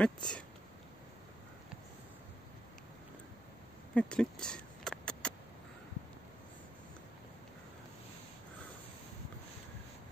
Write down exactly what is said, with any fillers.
Evet. Evet, evet.